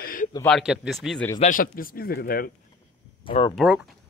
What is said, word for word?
The bark at Miss Misery. Знаешь, от Miss Misery, наверное? Brooke.